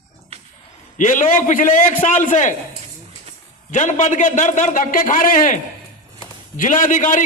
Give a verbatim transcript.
ये लोग पिछले एक साल से जनपद के दर दर धक्के खा रहे हैं। जिलाधिकारी